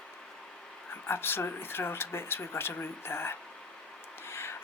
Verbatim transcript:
I'm absolutely thrilled to bits we've got a route there.